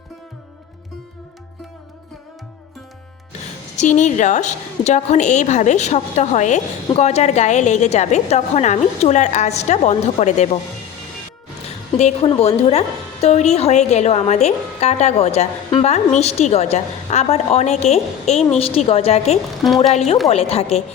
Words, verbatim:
চিনির রস যখন এইভাবে শক্ত হয়ে গজার গায়ে লেগে যাবে তখন আমি চুলার আঁচটা বন্ধ করে দেব। দেখুন বন্ধুরা, তৈরি হয়ে গেল আমাদের কাটা গজা বা মিষ্টি গজা। আবার অনেকে এই মিষ্টি গজাকে মুরালিও বলে থাকে।